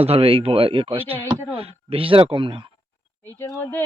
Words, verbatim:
ধরবে এই কষ্ট বেশি ছাড়া কম না এইটার মধ্যে